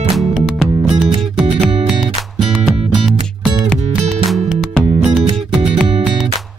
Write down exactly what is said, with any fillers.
(no speech)